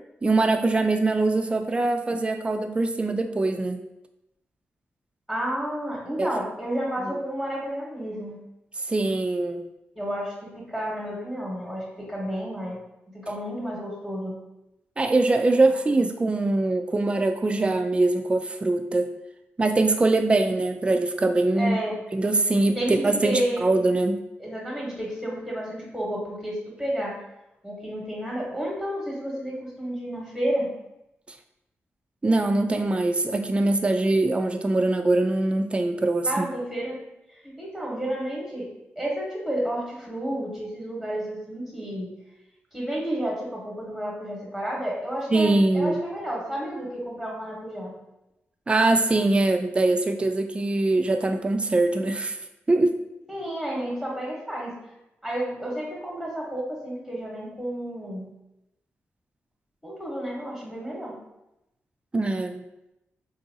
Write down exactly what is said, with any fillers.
E o maracujá mesmo ela usa só pra fazer a calda por cima depois, né? Ah, Eu- então, eu já faço com maracujá mesmo. Sim. Eu acho que fica, na minha opinião, né? Eu acho que fica bem mais, fica muito mais gostoso. É, eu já, eu já fiz com, com maracujá mesmo, com a fruta. Mas tem que escolher bem, né? Pra ele ficar bem, É, bem docinho e tem ter que bastante ter, caldo, né? exatamente, tem que ser um que tem bastante polpa, porque se tu pegar um que não tem nada, ou então, não sei se você tem costume de ir na feira. Não, não tem mais. Aqui na minha cidade, onde eu tô morando agora, não, não tem Ah, próximo. tem feira. Então, geralmente, essa tipo hortifruti, esses lugares assim que que vende já tipo a polpa do maracujá separada, eu acho que é, eu acho que é Sim. melhor, sabe, do que comprar um maracujá. Ah, sim, é. Daí a certeza que já tá no ponto certo, né? Sim, aí a gente só pega e faz. Aí eu, eu sempre compro essa polpa assim, porque já vem com com tudo, né? Eu acho bem melhor. É.